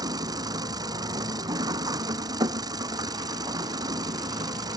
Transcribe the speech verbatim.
(no speech)